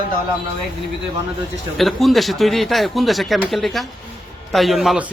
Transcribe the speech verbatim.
তাহলে আমরা একদিনের ভিতরে বানানোর চেষ্টা করব। এটা কোন দেশে তৈরি, এটা কোন দেশে কেমিক্যাল রেখা তাই জন্য মাল